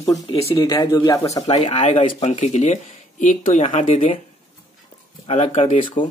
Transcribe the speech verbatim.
Input AC lead है, जो भी आपका सप्लाई आएगा इस पंखे के लिए, एक तो यहाँ दे दें, अलग कर दे इसको।